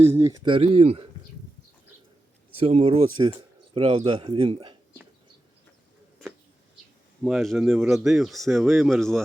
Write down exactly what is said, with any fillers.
Нектарин. В цьому році, правда, він майже не вродив, все вимерзло.